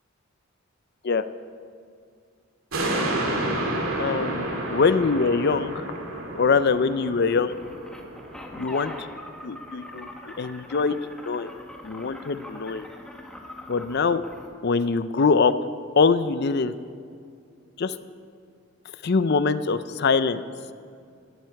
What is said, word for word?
Yeah. Um, when you were young, or rather when you were young, you want you, you, you enjoyed knowing, you wanted knowing. But now, when you grew up, all you need is just few moments of silence